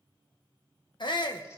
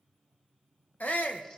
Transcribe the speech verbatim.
Hey!